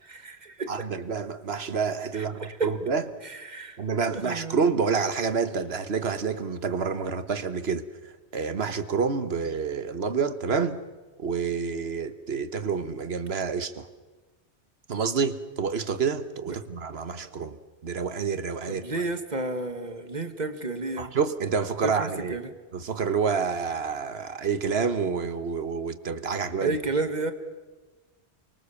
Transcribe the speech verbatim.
عندك بقى محشي بقى، ادي بقى محشي كرنب بقى. عندك بقى محشي اه. كرنب، بقول لك على حاجه بقى، انت هتلاقيك هتلاقيك انت ما ما جربتهاش قبل كده. آه، محشي كرنب آه، الابيض تمام، وتاكله جنبها قشطه. فاهم قصدي؟ طبق قشطه كده وتاكل مع مع محشي كرنب، دي روقان الروقان طب ليه يا الروقان. اسطى؟ ليه بتعمل كده ليه يعني؟ شوف انت مفكر بتعمل في يعني نفسك كده ايه؟ ليه؟ مفكر اللي هو اي كلام و- و- و- وانت بتعجعج بقى. اي كلام ده.